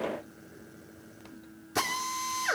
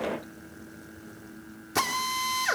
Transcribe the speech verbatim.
(no speech)